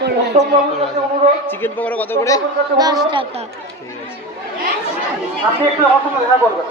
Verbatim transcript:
Chicken pakora কত করে? দশ টাকা। ঠিক আছে, আপনি একটু আমার সঙ্গে দেখা করবেন।